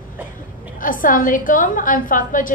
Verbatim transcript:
Assalamu alaikum, I'm Fatma